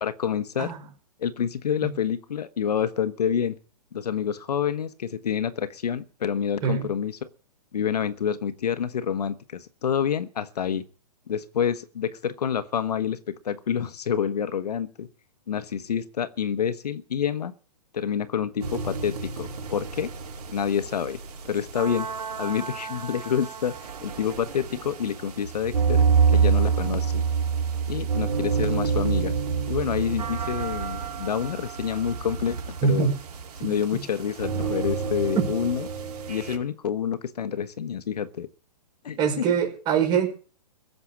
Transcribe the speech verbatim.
Para comenzar, Ajá. el principio de la película iba bastante bien. Dos amigos jóvenes que se tienen atracción, pero miedo al Sí. compromiso, viven aventuras muy tiernas y románticas. Todo bien hasta ahí. Después, Dexter con la fama y el espectáculo se vuelve arrogante, narcisista, imbécil y Emma termina con un tipo patético. ¿Por qué? Nadie sabe. Pero está bien, admite que no le gusta el tipo patético y le confiesa a Dexter que ya no la conoce y no quiere ser más su amiga. Y bueno, ahí dice, da una reseña muy completa, pero sí me dio mucha risa ver este uno. Y es el único uno que está en reseñas, fíjate. Es que hay gente,